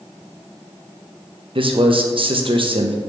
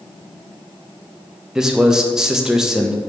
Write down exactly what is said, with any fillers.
This was Sister Sin.